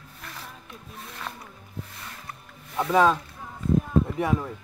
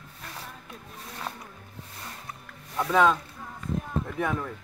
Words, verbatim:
Abna, e di a noi.